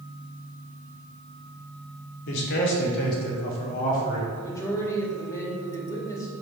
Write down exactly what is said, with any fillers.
They scarcely tasted of her offering. The majority of the men who had witnessed